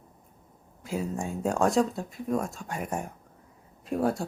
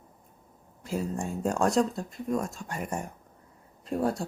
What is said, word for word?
되는 날인데 어제보다 피부가 더 밝아요. 피부가 더